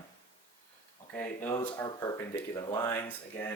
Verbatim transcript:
Okay, those are perpendicular lines. Again,